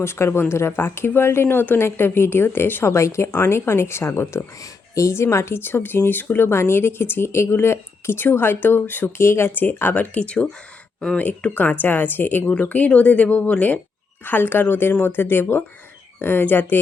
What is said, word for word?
নমস্কার বন্ধুরা, পাখি ওয়ার্ল্ডে নতুন একটা ভিডিওতে সবাইকে অনেক অনেক স্বাগত। এই যে মাটির সব জিনিসগুলো বানিয়ে রেখেছি, এগুলো কিছু হয়তো শুকিয়ে গেছে, আবার কিছু একটু কাঁচা আছে। এগুলোকেই রোদে দেব বলে হালকা রোদের মধ্যে দেব, যাতে